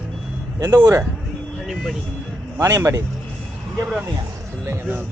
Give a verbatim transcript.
எந்த ஊர்? வாணியம்பாடி. வாணியம்பாடி. இங்கே எப்படி வந்தீங்க? இல்லைங்க.